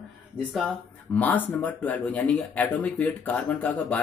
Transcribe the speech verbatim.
जिसका mass number twelve यानी atomic weight carbon का